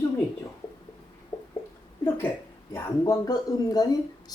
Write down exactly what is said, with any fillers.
종류 있죠. 이렇게 양관과 음관이